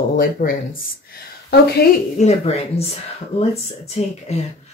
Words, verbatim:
Librans. Okay, Librans, let's take a